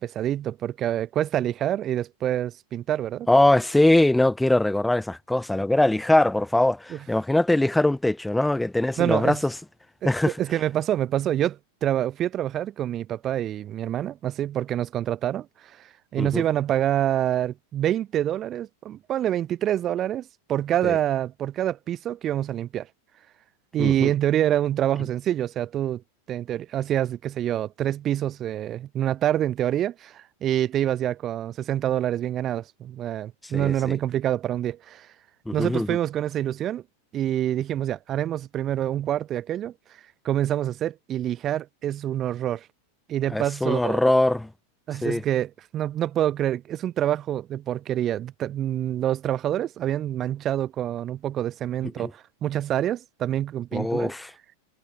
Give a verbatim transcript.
pesadito porque cuesta lijar y después pintar, ¿verdad? Oh, sí, no quiero recordar esas cosas, lo que era lijar, por favor. Uf. Imagínate lijar un techo, ¿no? Que tenés No, los no, es, brazos. es, es que me pasó, me pasó. Yo traba- fui a trabajar con mi papá y mi hermana, así, porque nos contrataron y nos Ujú, iban a pagar veinte dólares, pon- ponle veintitrés dólares por sí. cada, por cada piso que íbamos a limpiar. Y en Ujú, teoría era un trabajo sencillo, o sea, tú te- en teoría, hacías, qué sé yo, tres pisos eh, en una tarde, en teoría, y te ibas ya con sesenta dólares bien ganados. Eh, no, sí, no era muy sí. complicado para un día. Ujú, Nosotros ujú, fuimos con esa ilusión y dijimos, ya, haremos primero un cuarto y aquello. Comenzamos a hacer y lijar es un horror. Y de es un paso, horror. así es Sí. que no, no puedo creer, es un trabajo de porquería. Ta- mm, Los trabajadores habían manchado con un poco de cemento muchas áreas, también con pintura. Uf.